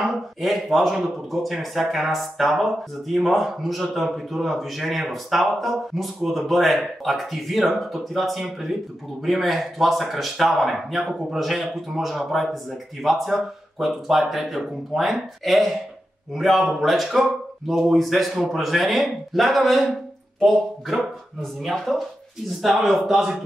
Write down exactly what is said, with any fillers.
е важно да подготвим всяка една става, за да има нужната амплитуда на движение в ставата, мускула да бъде активиран. Като активация имам предвид да подобриме това съкращаване. Няколко упражнения, които може да направите за активация, което това е третия компонент, е умряла боболечка, много известно упражнение. Лягаме по гръб на земята и заставаме в тази